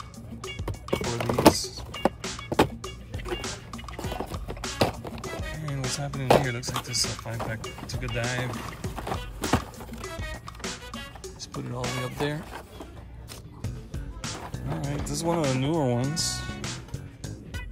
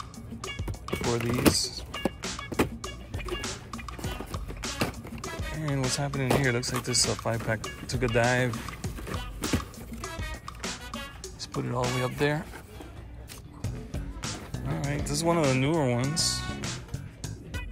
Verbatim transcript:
for these. And what's happening here? Looks like this uh, five pack took a dive. Let's put it all the way up there. All right, this is one of the newer ones.